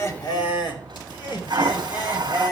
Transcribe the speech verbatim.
(no speech)